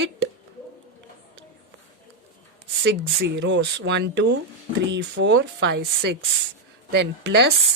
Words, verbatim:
six zeros, one, two, three, four, five, six, then plus